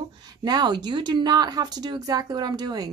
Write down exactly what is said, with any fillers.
Now, you do not have to do exactly what I'm doing.